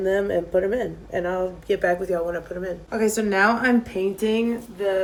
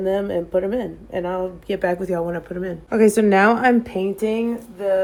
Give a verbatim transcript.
them and put them in, and I'll get back with y'all when I put them in. Okay, so now I'm painting the